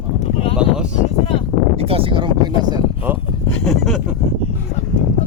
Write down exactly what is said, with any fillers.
Bangos? Ikaw siguro po na, sir. Oh.